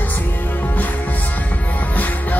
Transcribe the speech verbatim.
(no speech)